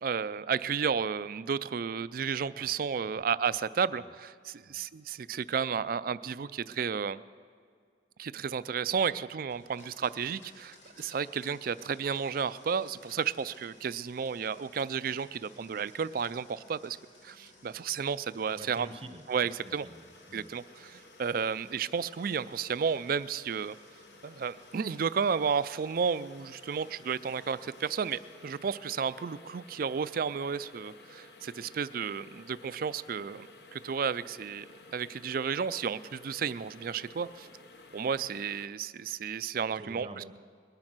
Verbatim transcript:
Heu, accueillir, hem, d'autres, heu, dirigeants puissants, heu, à à sa table, c'est c'est c'est que c'est quand même un un un pivot qui est très, heu, qui est très intéressant et que surtout d'un point de vue stratégique, c'est vrai que quelqu'un qui a très bien mangé un repas, c'est pour ça que je pense que quasiment il y a aucun dirigeant qui doit prendre de l'alcool par exemple en repas parce que, bah, forcément ça doit Ça va faire être un inutile. ouais exactement, exactement. Hem et je pense que oui, inconsciemment, même si, heu heu, il doit quand même avoir un fondement où justement tu dois être en accord avec cette personne, mais je pense que c'est un peu le clou qui refermerait ce cette espèce de de confiance que que tu aurais avec ces avec les dirigeants. Si en plus de ça, ils mangent bien chez toi, pour moi c'est c'est c'est c'est un C'est argument en plus. énorme.